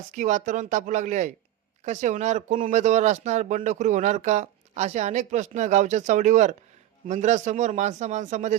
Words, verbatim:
राजकीय वातावरण तापू लागले आहे. कसे होणार, कोण उमेदवार असणार, बंडखोरी होणार का, असे अनेक प्रश्न गावच्या चावडीवर मंदिरासमोर माणसा माणसामध्ये